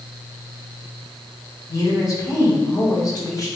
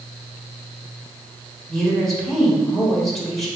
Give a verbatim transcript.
Neither is pain always to be